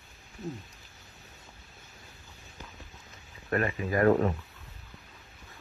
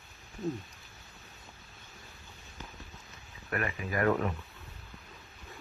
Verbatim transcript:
Itulah garuk tu.